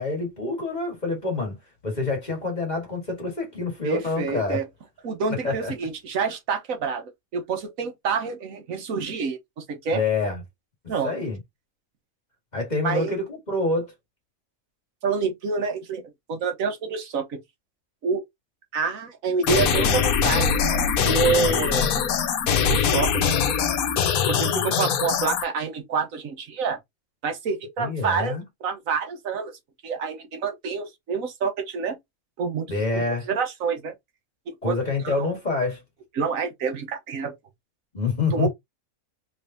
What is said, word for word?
Aí ele, pô, caraca, eu falei, pô, mano, você já tinha condenado quando você trouxe aqui, não fui eu não, cara. É. O dono tem que ter o seguinte, já está quebrado. Eu posso tentar re ressurgir ele. Você quer? É, não. Isso aí. Aí terminou aí, que ele comprou outro. Falando em pino, né? Voltando até aos do socket. O A M D é bem voluntário. Você fica com a placa A M quatro hoje em dia, vai servir para várias, para vários anos, porque a AMD mantém o mesmo socket, né? Por muitas é. gerações, né? E coisa que a Intel não faz. Não, a Intel é brincadeira, pô. Tomou